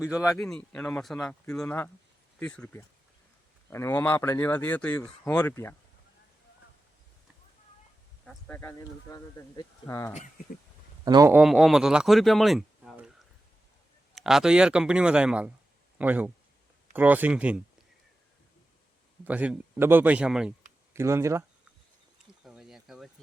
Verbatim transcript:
બીજો લાગી નહીં એનો મરસાના કિલોના ત્રીસ રૂપિયા અને ઓમાં આપણે લેવા દઈએ તો એ સો રૂપિયા. હા અને ઓમ ઓમ તો લાખો રૂપિયા મળે ને. આ તો યાર કંપનીમાં જાય માલ હોય એવું ક્રોસિંગથી પછી ડબલ પૈસા મળી કિલોને કેટલા